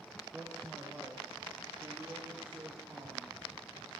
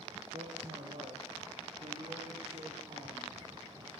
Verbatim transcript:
What's my life? The real pure calm.